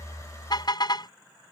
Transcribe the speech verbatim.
(no speech)